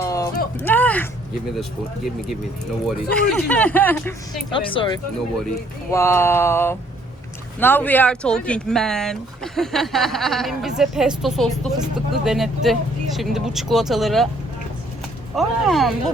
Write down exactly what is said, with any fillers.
Oh. Give me the spoon. Give me, give me. No worry. I'm sorry. No worry. Wow. Now we are talking, man. Benim bize pesto soslu fıstıklı denetti. Şimdi bu çikolataları. Aa, bu